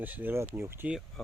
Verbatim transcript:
Ребят, не ухти, а